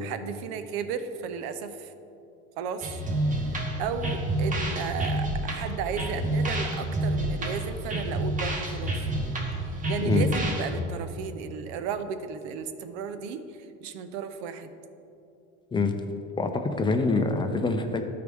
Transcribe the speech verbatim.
حد فينا كابر فللاسف خلاص، او ان حد عايز يقدمنا اكتر من اللازم فانا اللي اقول برضه خلاص. يعني مم. لازم يبقى من طرفين، ال- رغبه ال- الاستمرار دي مش من طرف واحد. مم. واعتقد كمان هتبقى محتاج